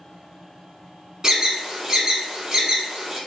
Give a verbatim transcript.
(no speech)